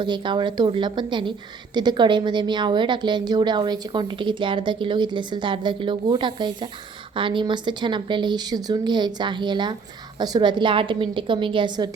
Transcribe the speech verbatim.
मग एक आवळा तोडला पण त्याने. तिथे कढईमध्ये मी आवळे टाकले आणि जेवढे आवळ्याची क्वांटिटी घेतली, अर्धा किलो घेतली असेल तर अर्धा किलो गूळ टाकायचा आणि मस्त छान आपल्याला हे शिजवून घ्यायचं आहे. याला सुरुवातीला आठ मिनटे कमी गॅसवरती